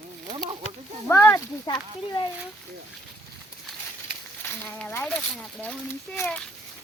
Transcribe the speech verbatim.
બધી સાફ કરી વાળ્યું અને વાડે પણ આપણે અવણી છે